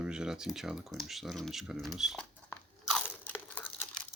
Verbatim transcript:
Bir jelatin kağıdı koymuşlar. Onu çıkarıyoruz.